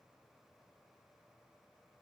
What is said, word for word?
(no speech)